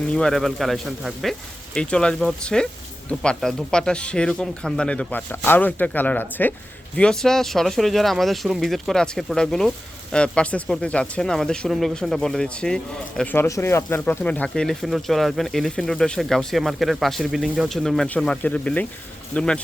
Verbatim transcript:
New arrival collection থাকবে। এই চলে আসবে হচ্ছে দোপাট্টা, দোপাট্টা সেরকম খানদানি দোপাট্টা। আরও একটা কালার আছে। ভিউয়ার্সরা সরাসরি যারা আমাদের শোরুম ভিজিট করে আজকে প্রোডাক্টগুলো পারচেস করতে চাচ্ছেন, আমাদের শোরুম লোকেশনটা বলে দিচ্ছি। সরাসরি আপনারা প্রথমে ঢাকা এলিফ্যান্ট রোড চলে আসবেন। এলিফ্যান্ট রোডে এসে গাউসিয়া মার্কেটের পাশের বিল্ডিংটা হচ্ছে নূর ম্যানশন মার্কেটের বিল্ডিং। নূর ম্যানশন